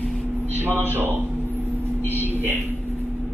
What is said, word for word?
島野町地震店